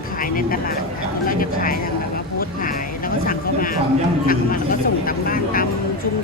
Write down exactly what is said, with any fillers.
ขายในตลาดเราจะขายทางแบบว่าโพสต์ขายแล้วก็สั่งเข้ามาสั่งมาแล้วก็ส่งตามบ้านตามชุม